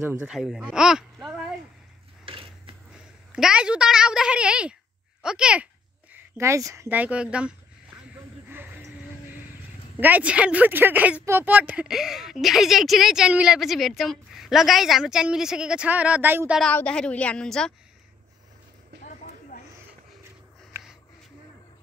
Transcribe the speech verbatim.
हुन्छ थाहै हुँदैन अ गाइज उताबाट आउँदाखेरि है ओके गाइज दाइको एकदम गाइज च्यान फुत्क्यो गाइज पोपट गाइज एकछिनै च्यान मिलाएपछि भेट्छौँ ल गाइज हाम्रो च्यान मिलिसकेको छ र दाइ उताबाट आउँदाखेरि हुइले हान्नुहुन्छ